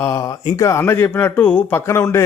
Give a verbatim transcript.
ఇంకా అన్న చెప్పినట్టు పక్కన ఉండే